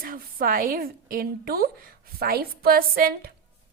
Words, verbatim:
five into five percent.